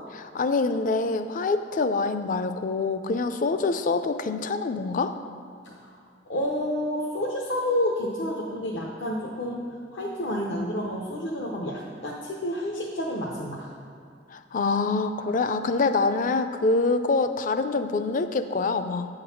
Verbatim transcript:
아니, 근데 화이트 와인 말고 그냥 소주 써도 괜찮은 건가? 어, 소주 써도 괜찮아져. 근데 약간 조금 화이트 와인 안 들어가고 소주 들어가면 약간 특유의 한식적인 맛은 나. 아, 그래? 아, 근데 나는 그거 다른 점 못 느낄 거야, 아마.